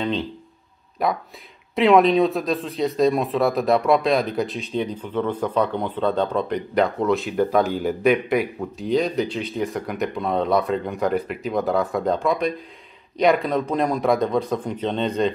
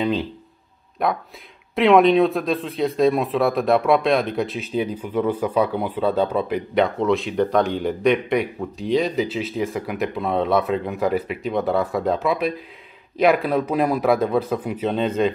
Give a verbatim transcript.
mii. Da? Prima liniuță de sus este măsurată de aproape, adică ce știe difuzorul să facă măsurat de aproape de acolo și detaliile de pe cutie, de ce știe să cânte până la frecvența respectivă, dar asta de aproape. Iar când îl punem într-adevăr să funcționeze